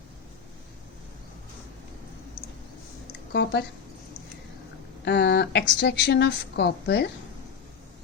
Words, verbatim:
Copper. Uh, extraction of copper